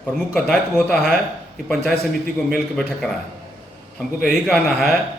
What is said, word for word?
प्रमुख का दायित्व होता है कि पंचायत समिति को मिल के बैठक कराएं। हमको तो यही कहना है